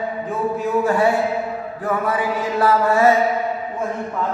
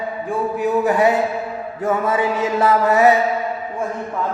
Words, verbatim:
जो उपयोग है, जो हमारे लिए लाभ है, वही पालन